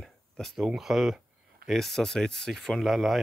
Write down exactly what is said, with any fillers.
Das Dunkel, es ersetzt sich von allein.